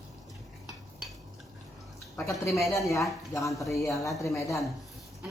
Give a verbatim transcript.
Pakai teri medan ya, jangan teri yang lain, teri medan.